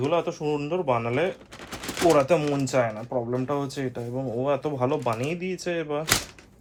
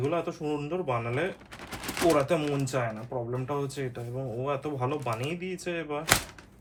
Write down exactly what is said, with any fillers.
এগুলো এত সুন্দর বানালে ওরাতে মন চায় না, প্রবলেমটা হচ্ছে এটা। এবং ও এত ভালো বানিয়ে দিয়েছে এবার